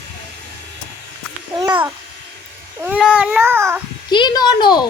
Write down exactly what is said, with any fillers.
no no no কি no no